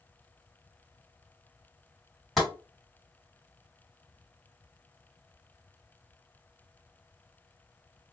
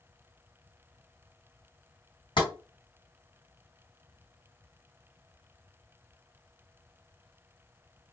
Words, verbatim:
(no speech)